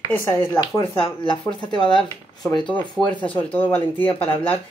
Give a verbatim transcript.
Esa es la fuerza. La fuerza te va a dar, sobre todo fuerza, sobre todo valentía para hablar